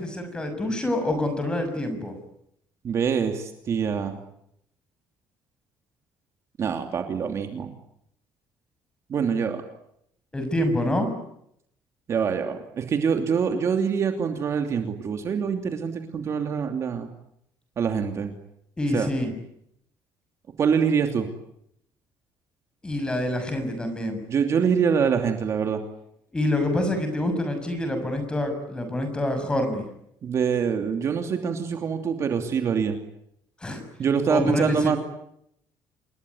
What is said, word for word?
cerca de tuyo o controlar el tiempo? Bestia. No, papi, lo mismo. Bueno, ya va, El tiempo, ¿no? ya va, ya va. Es que yo, yo, yo diría controlar el tiempo, pero ¿sabes lo interesante que es controlar la, la- a la gente? O Y sea, sí, ¿cuál elegirías tú? y la de la gente también. Yo, yo elegiría la de la gente, la verdad. Y lo que pasa es que te gusta una chica y la pones toda, la pones toda horny. De, yo no soy tan sucio como tú, pero sí lo haría. Yo lo estaba Como ponerle, pensando más. ce-